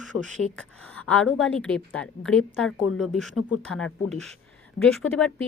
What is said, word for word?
শেখ আরব আলী গ্রেপ্তার গ্রেপ্তার করল বিষ্ণুপুর থানার পুলিশ। বৃহস্পতিবার